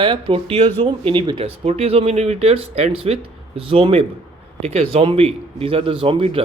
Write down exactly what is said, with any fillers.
proteasome inhibitors. Proteasome inhibitors ends with zomib. ठीक है, zombie. These are the zombie drugs.